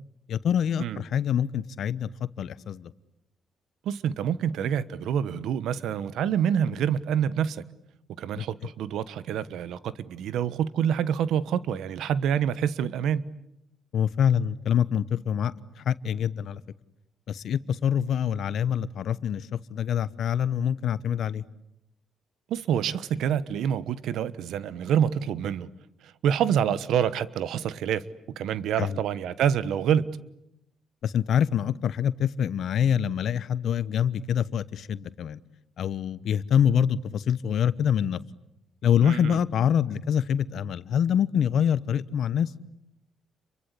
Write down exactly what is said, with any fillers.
يا ترى إيه أكتر إمم. حاجة ممكن تساعدني أتخطى الإحساس ده؟ بُص، أنت ممكن تراجع التجربة بهدوء مثلًا واتعلم منها من غير ما تأنِّب نفسك، وكمان حُط أوكي. حدود واضحة كده في العلاقات الجديدة وخُد كل حاجة خطوة بخطوة يعني لحد يعني ما تحس بالأمان. هو فعلًا كلامك منطقي ومعاك حق جدًا على فكرة، بس إيه التصرُّف بقى أو العلامة اللي تعرّفني إن الشخص ده جدع فعلًا وممكن أعتمد عليه؟ بُص، هو الشخص الجدع تلاقيه موجود كده وقت الزنقة من غير ما تطلب منه، ويحافظ على أسرارك حتى لو حصل خلاف، وكمان بيعرف فعلًا. طبعًا يعتذر لو غلط. بس أنت عارف أنا أكتر حاجة بتفرق معايا لمّا ألاقي حد واقف جنبي كده في وقت الشدة كمان، أو بيهتم برضه بتفاصيل صغيّرة كده من نَفْسه. لو الواحد بقى اهم. اتعرّض لكذا خيبة أمل، هل ده ممكن يغيّر طريقته مع الناس؟